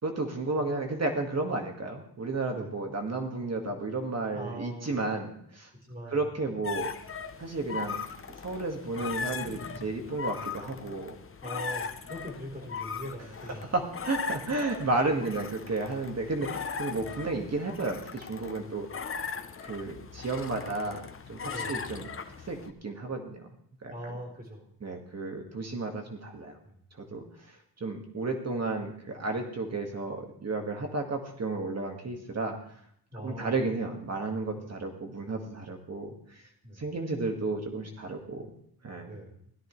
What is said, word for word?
그것도 궁금하긴 하네. 근데 약간 그런 거 아닐까요? 우리나라도 뭐 남남북녀다 뭐 이런 말이 아. 있지만 있지만 그렇게 뭐 사실 그냥 서울에서 보는 사람들이 제일 이쁜 것 같기도 하고. 아 그렇게 들으니까 좀 더 이해가 되네요. 말은 그냥 그렇게 하는데 근데 그 뭐 분명히 있긴 할 거예요. 특히 중국은 또 그 지역마다 좀 확실히 좀 특색이 있긴 하거든요. 그러니까 약간 아 그죠. 네 그 도시마다 좀 달라요. 저도 좀 오랫동안 그 아래쪽에서 유학을 하다가 북경을 올라간 케이스라 쪼금 아. 다르긴 해요. 말하는 것도 다르고 문화도 다르고 네. 생김새들도 쪼금씩 다르고 예. 네.